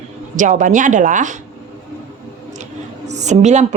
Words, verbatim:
Jawabannya adalah sembilan puluh